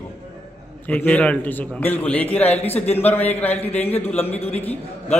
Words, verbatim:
एक ही रॉयल्टी से काम, बिल्कुल एक ही रॉयल्टी से दिन भर में एक रॉयल्टी देंगे, लंबी दूरी की।